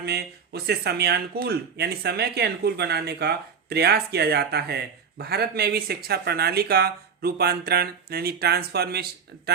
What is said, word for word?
में उसे समयानुकूल यानी समय के अनुकूल बनाने का प्रयास किया जाता है। भारत में भी शिक्षा प्रणाली का रूपांतरण यानी ट्रांसफॉर्मेशन